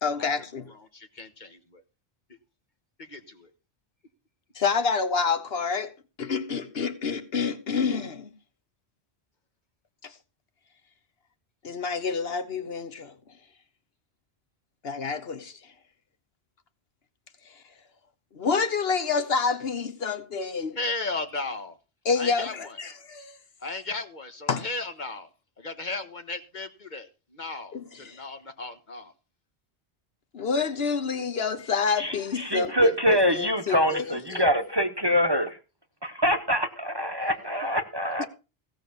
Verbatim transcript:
Oh, gotcha. You can't change, but you get to it. So I got a wild card. This might get a lot of people in trouble. But I got a question. Would you let your side piece something? Hell no. In I ain't your... got one. I ain't got one, so hell no. I got to have one that be able to do that. No. No, no, no. Would you leave your side piece? She took care of you, Tony, so you gotta take care of her.